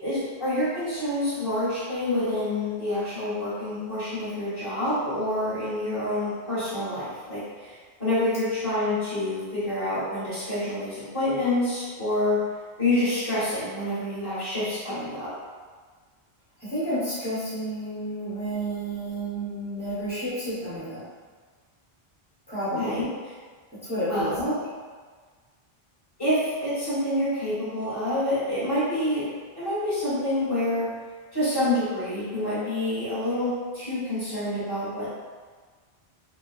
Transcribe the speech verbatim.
Is are your concerns largely within the actual working portion of your job or in your own personal life? Like whenever you're trying to figure out when to schedule these appointments, or are you just stressing whenever you have shifts coming up? I think I'm stressing whenever shifts are coming up. Okay. Probably. That's what it feels Well, like. if it's something you're capable of, it, it might be it might be something where to some degree you might be a little too concerned about what